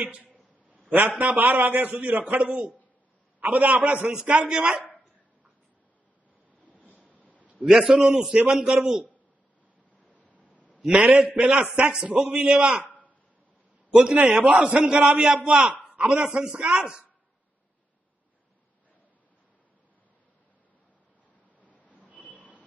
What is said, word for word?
રાતના બાર વાગ્યા સુધી રખડવું, આ બધા આપણા સંસ્કાર કહેવાય? વ્યસનોનું સેવન કરવું, મેરેજ પહેલા સેક્સ ભોગવી લેવા, કોઈકને એબોર્શન કરાવી આપવા, આ બધા સંસ્કાર?